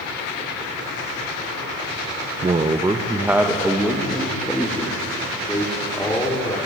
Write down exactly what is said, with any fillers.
Moreover, he had a woman of favor, placed all that